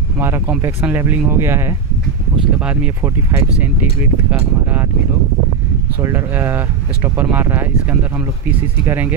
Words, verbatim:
हमारा compaction levelling हो गया है। उसके बाद में ये पैंतालीस सेंटीमीटर का हमारा आदमी लोग शोल्डर स्टॉपर मार रहा है। इसके अंदर हम लोग पीसीसी करेंगे।